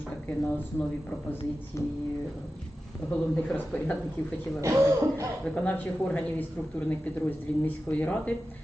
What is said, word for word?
Таки на основі пропозиції головних розпорядників, хотіла говорити, виконавчих органів і структурних підрозділів міської ради